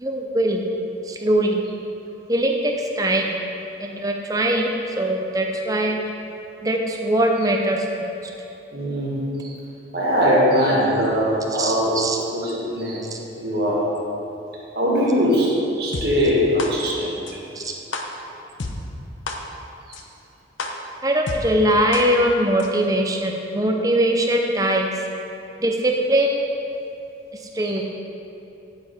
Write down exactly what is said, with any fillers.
You will slowly. Healing takes time and you are trying, so that's why that's what matters most. I admire the uh, disciplined you are. How do you s- stay consistent? I don't rely on motivation. Motivation dies. Discipline stays.